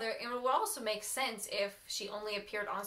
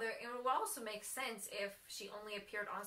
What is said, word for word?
It would also make sense if she only appeared on